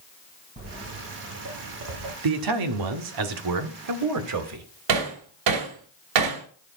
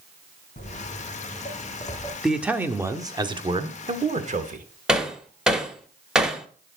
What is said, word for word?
The Italian was, as it were, a war trophy.